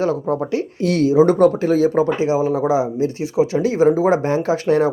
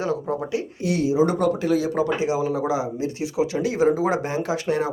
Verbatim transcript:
ఒక ప్రాపర్టీ. ఈ రెండు ప్రాపర్టీలో ఏ ప్రాపర్టీ కావాలన్నా కూడా మీరు తీసుకోవచ్చండి. ఇవి రెండు కూడా బ్యాంక్ ఆక్షన్ అయినా